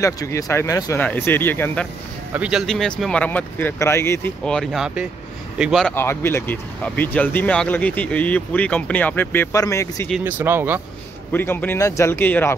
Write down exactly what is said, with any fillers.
लग चुकी है शायद, मैंने सुना है इस एरिया के अंदर। अभी जल्दी में इसमें मरम्मत कराई गई थी और यहाँ पे एक बार आग भी लगी थी। अभी जल्दी में आग लगी थी। ये पूरी कंपनी, आपने पेपर में किसी चीज़ में सुना होगा, पूरी कंपनी ना जल के ये राख